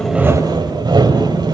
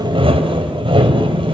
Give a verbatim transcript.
(no speech)